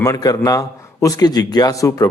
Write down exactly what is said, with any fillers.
भ्रमण करना उसके जिज्ञासु